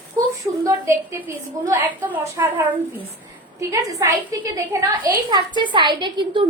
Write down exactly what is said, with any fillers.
খুব সুন্দর দেখতে পিসগুলো, একদম অসাধারণ পিস। ঠিক আছে, সাইড থেকে দেখে নাও। এই থাকছে সাইডে কিন্তু